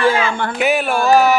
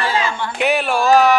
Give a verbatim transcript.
Que lo